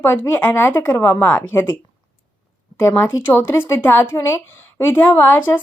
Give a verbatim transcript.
પદવી એનાયત કરવામાં આવી હતી. તેમાંથી ચોત્રીસ વિદ્યાર્થીઓને વિદ્યાવાચ